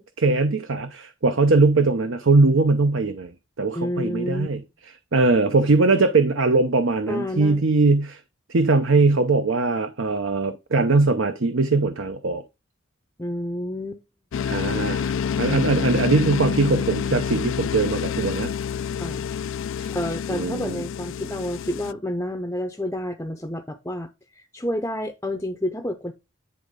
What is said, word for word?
แขนที่ขากว่าเขาจะลุกไปตรงนั้นนะเขารู้ว่ามันต้องไปยังไงแต่ว่าเขาไปไม่ได้เออผมคิดว่าน่าจะเป็นอารมณ์ประมาณนั้นที่ที่ที่ทำให้เขาบอกว่าเอ่อการนั่งสมาธิไม่ใช่หนทางออกอืมอันอันอันอันอันนี้คือความคิดของผมจากสิ่งที่ผมเจอมากับตัวนะเออแต่ถ้าเกิดในความคิดเราคิดว่ามันน่ามันน่าจะช่วยได้แต่มันสำหรับแบบว่าช่วยได้เอาจริงๆคือถ้าเกิดคน